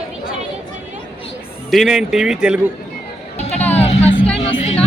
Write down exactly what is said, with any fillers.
D nine TV Telugu. ఇక్కడ first time వస్తున్నా,